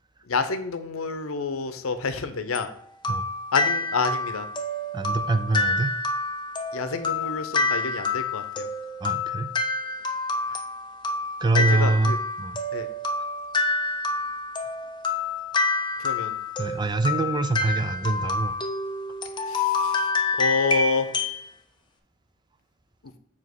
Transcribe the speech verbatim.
야생동물로서 발견되냐? 아니, 아, 아닙니다. 안, 안 발견돼? 야생동물로서는 발견이 안 될 것 같아요. 아, 그래? 그러면... 아니, 제가 그... 어. 네. 그러면... 네. 아, 야생동물로서 발견 안 된다고? 어...